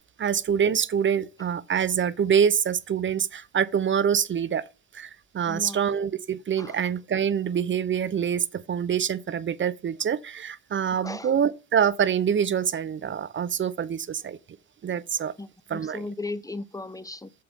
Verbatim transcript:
As students today uh, as uh, today's uh, students are tomorrow's leader. Uh, Yeah. strong, disciplined, and kind behavior lays the foundation for a better future, uh, both uh, for individuals and uh, also for the society. That's uh, Yeah, for that's my. some great information.